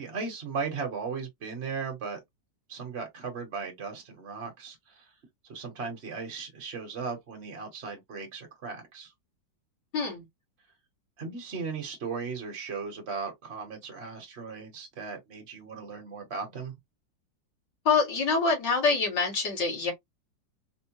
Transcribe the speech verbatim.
The ice might have always been there, but some got covered by dust and rocks. So sometimes the ice sh- shows up when the outside breaks or cracks. Hmm. Have you seen any stories or shows about comets or asteroids that made you want to learn more about them? Well, you know what? Now that you mentioned it, yeah,